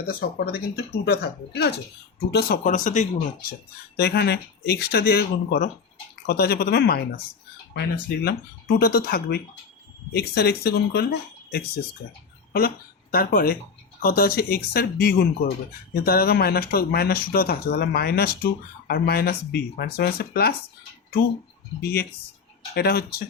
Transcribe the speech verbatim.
সবকটাতে কিন্তু টুটা থাকবে, ঠিক আছে, টুটা সবকটার সাথেই গুণ হচ্ছে। তো এখানে এক্সটা দিয়ে গুণ করো, কত আছে প্রথমে মাইনাস, মাইনাস লিখলাম, টুটা তো থাকবেই, এক্স আর এক্সে গুণ করলে এক্স স্কোয়ার হলো। তারপরে কত আছে এক্স আর বি গুণ করবে, কিন্তু তার আগে মাইনাস টু মাইনাস টুটা থাকছে, তাহলে মাইনাস টু আর মাইনাস বি, মাইনাস মাইনাসে প্লাস টু বি এক্স, এটা হচ্ছে